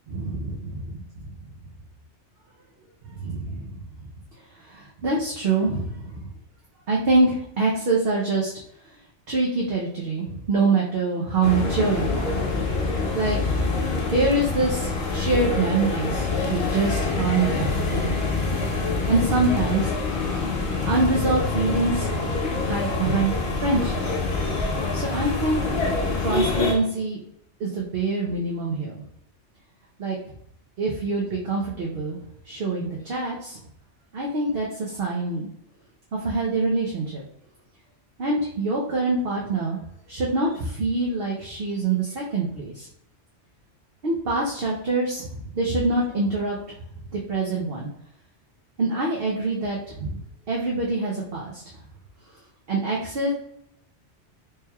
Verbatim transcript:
That's true. I think exes are just tricky territory, no matter how mature you are. Like, there is this shared memories you just can't let go. And sometimes unresolved feelings hide behind friendship. So I think transparency is the bare minimum here. Like, if you'd be comfortable showing the chats, I think that's a sign of a healthy relationship. And your current partner should not feel like she is in the second place. In past chapters, they should not interrupt the present one. And I agree that everybody has a past. And exit